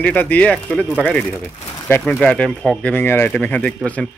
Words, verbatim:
এটা দিয়ে অ্যাকচুয়ালি দু টাকায় রেডি হবে। ব্যাডমিন্টন আইটেম, ফগ গেমিংয়ের আইটেম, এখানে দেখতে পাচ্ছেন